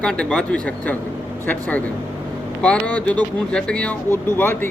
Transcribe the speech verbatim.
ਘੰਟੇ ਬਾਅਦ ਵੀ ਛੱਡ ਸਕਦੇ ਛੱਡ ਸਕਦੇ ਹੋ। ਪਰ ਜਦੋਂ ਖੂਨ ਛੱਟ ਗਿਆ ਉਸ ਤੋਂ ਬਾਅਦ